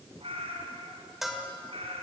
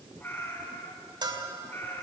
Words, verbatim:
(no speech)